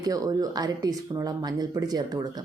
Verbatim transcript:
ഒരു അര ടീസ്പൂണോളം മഞ്ഞൾപ്പൊടി ചേർത്ത് കൊടുക്കാം.